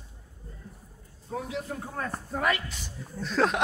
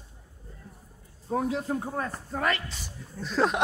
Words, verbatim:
Go and get some classic snakes.